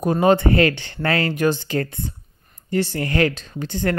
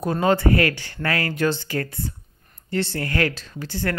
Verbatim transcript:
coconut head na im just get. Use im head, we think say